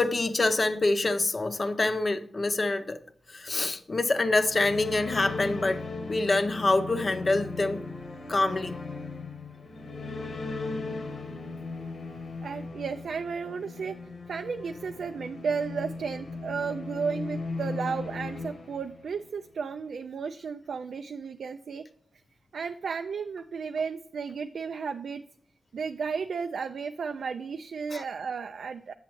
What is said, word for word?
teachers and patients. So sometimes mis- misunderstanding and happen, but we learn how to handle them calmly. And yes, and I want to say family gives us a mental uh, strength, uh, growing with the love and support, builds a strong emotional foundation, we can say. And family prevents negative habits. They guide us away from addiction, uh,